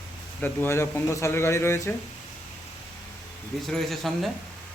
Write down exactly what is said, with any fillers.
এটা দু হাজার পনেরো সালের গাড়ি রয়েছে, বিশ রয়েছে সামনে।